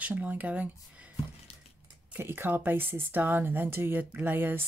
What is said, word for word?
line going. Get your card bases done and then do your layers.